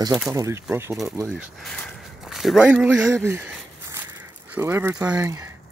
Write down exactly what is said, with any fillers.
As I thought of these Brussels up leaves. It rained really heavy, so everything